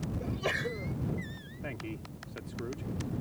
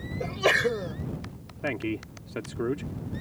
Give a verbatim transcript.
Thank ye, said Scrooge.